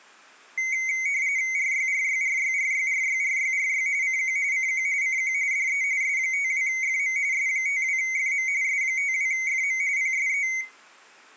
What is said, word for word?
(no speech)